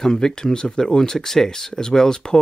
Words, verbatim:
become victims of their own success, as well as